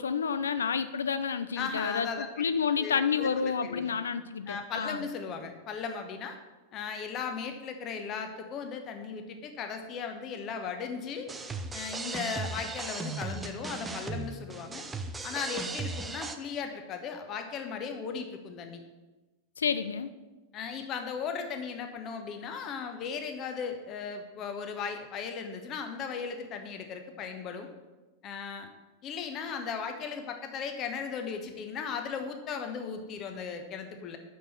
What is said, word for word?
சொன்னோனே நான் இப்படிதாங்க ஆஹா, நெனச்சுக்கிட்டேன். அதான் அதாவது அதான். குழி தோண்டி புரியுது, தண்ணி புரியுது, வரும் புரியுது. அப்படின்னு நான் அ நெனச்சுக்கிட்டேன். ஆ. பள்ளம்ன்னு சொல்லுவாங்க. பள்ளம் அப்டின்னா, அ எல்லா மேட்ல இருக்கிற எல்லாத்துக்கும் வந்து தண்ணி விட்டுட்டு, கடைசியா வந்து எல்லாம் வடிஞ்சு, அ இந்த வாய்க்கால்ல வந்து கலந்துரும். அத பள்ளம்ன்னு சொல்லுவாங்க. ஆனா, அது எப்படி இருக்கும்னா, குழியாட்டு இருக்காது. வாய்க்கால் மாரியே ஓடிட்டுருக்கும் தண்ணி. சரிங்க. அ இப்ப அந்த ஓடுற தண்ணி என்ன பண்ணும் அப்டின்னா, வேற எங்காவது அ வ ஒரு வாய் வயல் இருந்துச்சுன்னா, அந்த வயலுக்கு தண்ணி எடுக்கறக்கு பயன்படும். அ இல்லைன்னா, அந்த வாய்க்காலுக்கு பக்கத்திலேயே கிணறு தோண்டி வச்சுட்டீங்கன்னா, அதுல ஊத்தா வந்து ஊத்திரும் அந்த கிணத்துக்குள்ள.